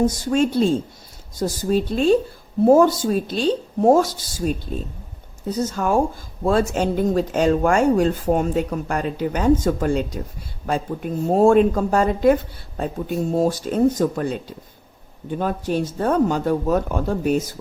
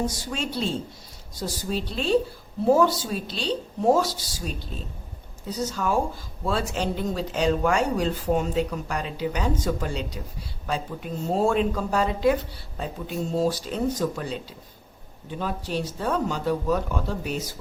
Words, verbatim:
sweetly. So sweetly, more sweetly, most sweetly. This is how words ending with ly will form the comparative and superlative. By putting more in comparative, by putting most in superlative. Do not change the mother word or the base word.